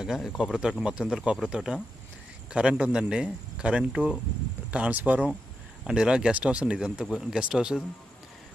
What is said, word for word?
కొబ్బరి తోట మొత్తం ఇందులో కొబ్బరి తోట. కరెంట్ ఉందండి, కరెంటు, ట్రాన్స్ఫారం అండ్ ఇలా గెస్ట్ హౌస్ అండి. ఇదంతా గెస్ట్ హౌస్.